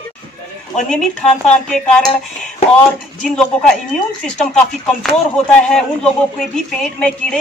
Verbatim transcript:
और नियमित खान पान के कारण और जिन लोगों का इम्यून सिस्टम काफ़ी कमज़ोर होता है उन लोगों के भी पेट में कीड़े